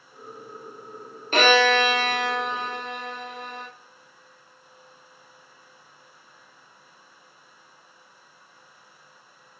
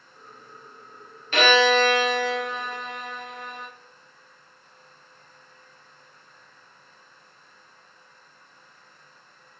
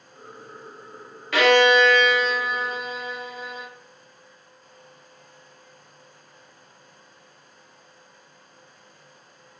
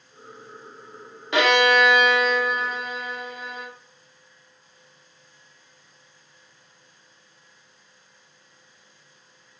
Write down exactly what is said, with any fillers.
(no speech)